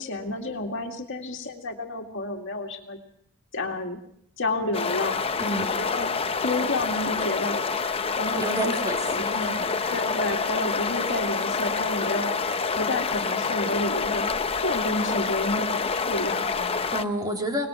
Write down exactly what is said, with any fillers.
钱的这种关系，但是现在跟那个朋友没有什么，呃，交流了，嗯，丢掉了那个人，然后有点可惜，对对，朋友不会再联系，他们的不再可能是一个更真实的一个不一样。嗯，我觉得